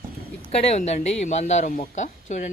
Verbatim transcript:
ఇక్కడే ఉందండి ఈ మందారం మొక్క చూడండి.